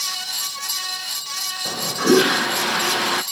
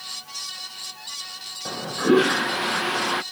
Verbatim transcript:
(no speech)